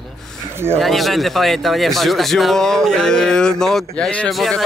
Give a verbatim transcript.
Ja nie będę pamiętał, nie patrz tak. Zióło, ja nie, no... Ja jeszcze mogę